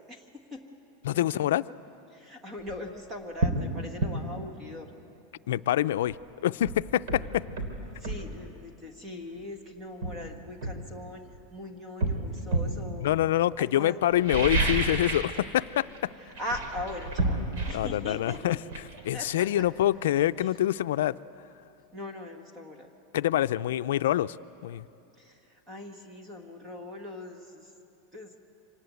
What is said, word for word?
¿No te gusta Morat? A mí no me gusta Morat, me parece lo más aburrido. Me paro y me voy. Sí, sí, es que no, Morat es muy cansón, muy ñoño, muy soso. No, no, no, no, que yo me paro y me voy si dices eso. Ah, ah, bueno, chao. No, no, no, no. En serio, no puedo creer que no te guste Morat. No, no me gusta Morat. ¿Qué te parece? Muy, muy rolos. Muy... Ay, sí, son muy rolos. Pues,